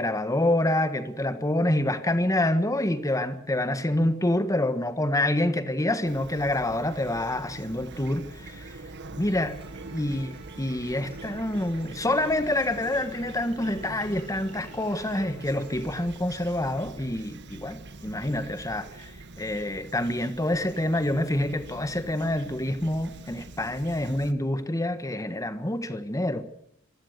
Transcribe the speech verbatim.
grabadora, que tú te la pones y vas caminando y te van, te van haciendo un tour, pero no con alguien que te guía, sino que la grabadora te va haciendo el tour. Mira, y, y es tan, solamente la catedral tiene tantos detalles, tantas cosas que los tipos han conservado y igual, imagínate, o sea, eh, también todo ese tema, yo me fijé que todo ese tema del turismo en España es una industria que genera mucho dinero.